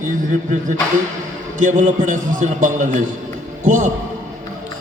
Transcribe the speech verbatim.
is representing Cable Operator Association of Bangladesh. Co-op.